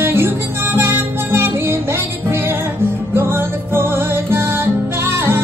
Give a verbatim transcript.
You can go back, but let me make it clear. Going